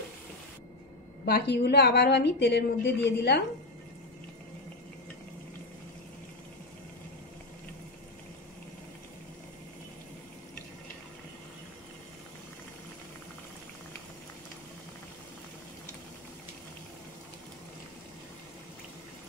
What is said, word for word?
বাকিগুলো আবারও আমি তেলের মধ্যে দিয়ে দিলাম।